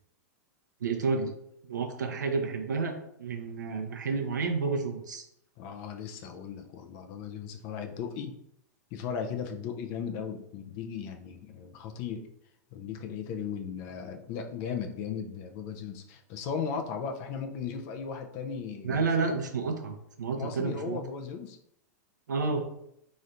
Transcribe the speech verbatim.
الإيطالي. وأكتر حاجة بحبها من آه، محل معين بابا جونز. اه لسه هقول لك والله، بابا جونز فرع الدقي، في فرع كده في الدقي جامد قوي، بيجي يعني خطير. ليك الايطالي وال لا جامد جامد بابا جونز، بس هو مقاطعه بقى، فاحنا ممكن نشوف اي واحد تاني لا لا لا، مصري. مش مقاطعة، مش مقاطعة كده، مصري مش هو بابا مقاطعة. جونز. اه.